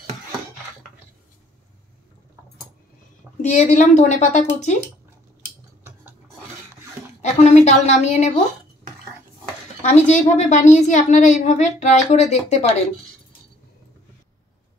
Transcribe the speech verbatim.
দিয়ে দিলাম ধনেপাতা কুচি। এখন আমি ডাল নামিয়ে নেব। আমি যেইভাবে বানিয়েছি আপনারা এইভাবে ট্রাই করে দেখতে পারেন।